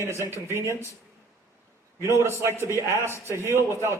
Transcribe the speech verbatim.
is inconvenient. You know what it's like to be asked to heal without